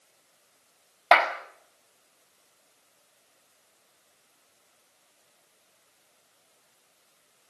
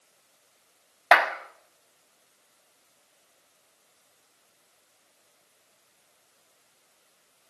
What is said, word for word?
(no speech)